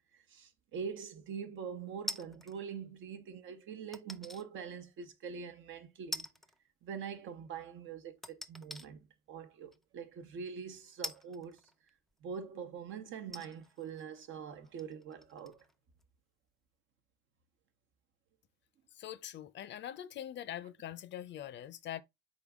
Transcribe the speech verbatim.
It's deeper, more controlling breathing. I feel like more balanced physically and mentally when I combine music with movement. Audio like really supports both performance and mindfulness uh, during workout. So true. And another thing that I would consider here is that